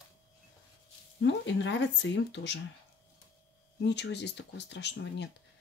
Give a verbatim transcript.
Ну и нравится им тоже. Ничего здесь такого страшного нет.